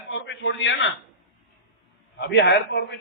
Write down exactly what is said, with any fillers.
power पे छोड़ दिया ना, अभी हायर पावर पे